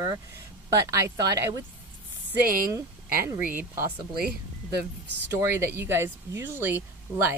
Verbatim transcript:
but I thought I would sing and read, possibly, the story that you guys usually like.